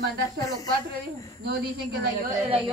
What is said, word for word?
Mandaste a los cuatro, dijo. No, dicen que la yo, la yo